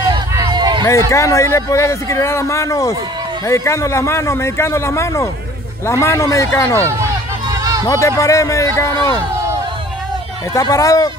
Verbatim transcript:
Mexicano, ahí le podés desequilibrar las manos. Mexicano, las manos, mexicano, las manos. Las manos, mexicano. No te pares, mexicano. ¿Está parado?